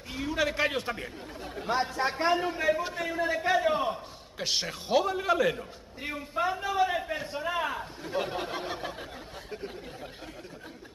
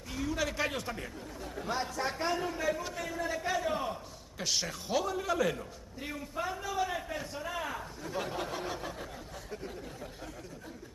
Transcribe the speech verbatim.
Y una de callos también. Machacando un vermute y una de callos. Que se joda el galeno. Triunfando con el personal.